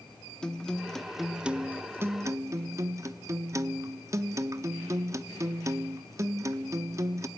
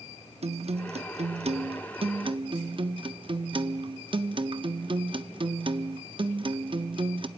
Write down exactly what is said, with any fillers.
(no speech)